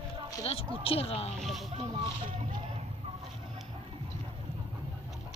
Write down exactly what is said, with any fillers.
ஏதாச்சும் குச்சிடுறான் அந்த பக்கம் மாற்று.